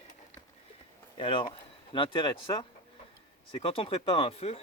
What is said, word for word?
Et alors, l'intérêt de ça, c'est quand on prépare un feu,